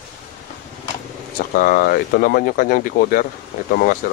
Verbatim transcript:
Saka ito naman yung kanyang decoder. Ito mga sir.